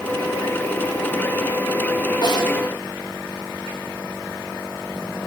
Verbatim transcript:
(no speech)